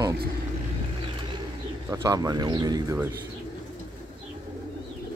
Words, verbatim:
Ta czarna nie umie nigdy wejść.